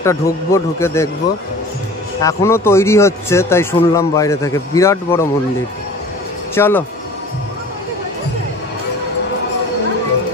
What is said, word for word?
একটা ঢুকবো, ঢুকে দেখবো। এখনো তৈরি হচ্ছে তাই শুনলাম বাইরে থেকে। বিরাট বড় মন্দির, চলো।